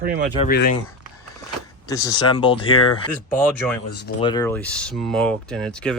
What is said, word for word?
pretty much everything disassembled here. This ball joint was literally smoked, and it's given